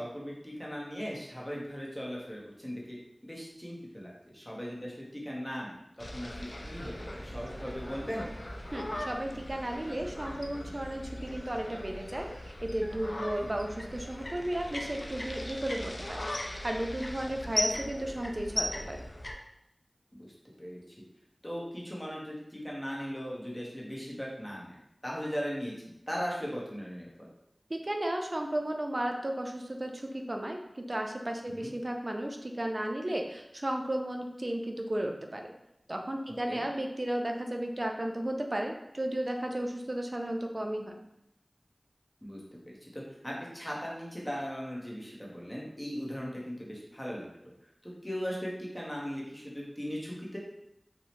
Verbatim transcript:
Covid টিকা না নিয়ে স্বাভাবিকভাবে চলাফেরা করছেন দেখে বেশ চিন্তিত লাগছে। সবাই যদি আসলে টিকা না নেয় তখন আসলে কি হতে পারে সহজভাবে বলবেন? হুম, সবাই টিকা না নিলে সংক্রমণ ছড়ানোর ঝুঁকি কিন্তু অনেকটা বেড়ে যায়। এতে দুর্বল বা অসুস্থ সহকর্মীরা বেশি একটু বি- বিপদে পড়তে পারে। আর নতুন ধরনের ভাইরাসও কিন্তু সহজেই ছড়াতে পারে। বুঝতে পেরেছি। তো কিছু মানুষ যদি টিকা না নিলেও যদি আসলে বেশিরভাগ না নেয় তাহলে যারা নিয়েছে তারা আসলে কত নিরাপদ? টিকা নেওয়া সংক্রমণ ও মারাত্মক অসুস্থতার ঝুঁকি কমায়, কিন্তু আশেপাশের হুম। বেশিরভাগ মানুষ টিকা না নিলে সংক্রমণ চেইন কিন্তু গড়ে উঠতে পারে। তখন টিকা ওকে। নেওয়া ব্যক্তিরাও দেখা যাবে একটু আক্রান্ত হতে পারে, যদিও দেখা যায় অসুস্থতা সাধারণত কমই হয়। বুঝতে পেরেছি। তো আপনি ছাতার নিচে দাঁড়ানোর যে বিষয়টা বললেন, এই উদাহরণটা কিন্তু বেশ ভালো লাগলো। তো কেউ আসলে টিকা না নিলে কি শুধু তিনি ঝুঁকিতে?